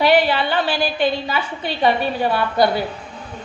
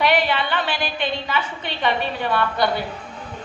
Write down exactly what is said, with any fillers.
है या अल्लाह, मैंने तेरी नाशुक्री कर दी, मुझे माफ़ कर दे।